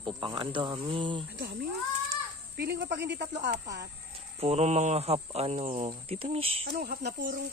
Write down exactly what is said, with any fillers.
Pupang, ang dami. Ang dami? Piling ko pag hindi tatlo, apat. Puro mga hap ano. Tito Mish. Anong hap na purong